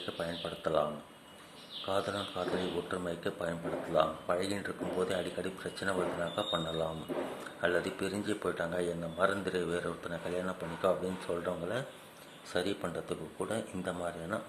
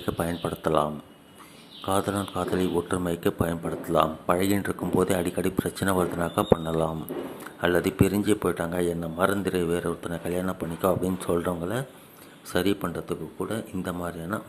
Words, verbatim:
பயன்படுத்தலாம். காதலன் காதலி ஒற்றுமைக்கு பயன்படுத்தலாம். பழகின்னு இருக்கும் போதே அடிக்கடி பிரச்சனை வருதுனாக்கா பண்ணலாம். அல்லது பிரிஞ்சு போயிட்டாங்க, என்னை மறந்துடு, வேற ஒருத்தனை கல்யாணம் பண்ணிக்கோ அப்படின்னு சொல்கிறவங்கள சரி பண்ணுறதுக்கு கூட இந்த மாதிரியான